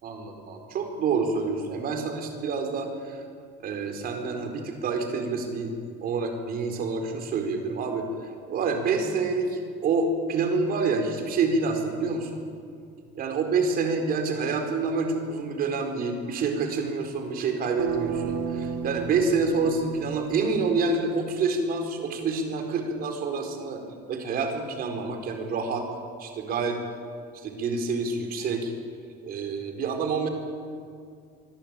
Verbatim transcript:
Anladım, anladım. Çok doğru söylüyorsun. Ya, ben sana, işte, biraz daha, eee, senden, hani, bir tık daha iş tecrübesi bir olarak, bir insan olarak şunu söyleyebilirim. Abi, var ya beş senelik o planın var ya, hiçbir şey değil aslında, biliyor musun? Yani o beş sene gerçi hayatından böyle çok uzun bir dönem değil. Bir şey kaçırmıyorsun, bir şey kaybetmiyorsun. Yani beş sene sonrasını planlamak, emin ol yani otuz yaşından, otuz beşinden, kırkından sonrasındaki hayatını planlamak, yani rahat, işte gayet işte gelir seviyesi yüksek, eee, bir adam olmaya